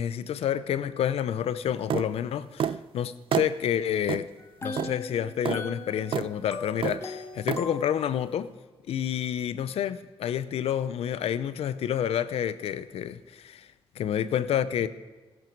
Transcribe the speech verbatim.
necesito saber qué me- cuál es la mejor opción, o por lo menos, no sé que, no sé si has tenido alguna experiencia como tal, pero mira, estoy por comprar una moto y no sé, hay estilos muy, hay muchos estilos de verdad que, que, que, que me doy cuenta que